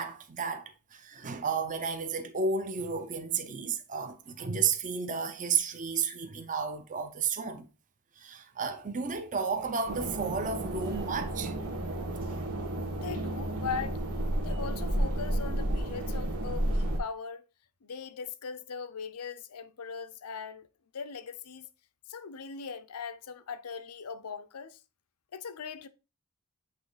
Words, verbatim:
that uh, when I visit old European cities, um, you can just feel the history sweeping out of the stone. Uh, do they talk about the fall of Rome much? They do, but they also focus on the periods of uh, peak power. They discuss the various emperors and their legacies, some brilliant and some utterly uh, bonkers. It's a great